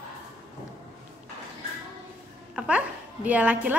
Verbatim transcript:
apa? Dia laki-laki.